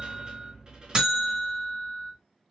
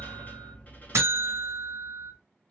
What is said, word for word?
(no speech)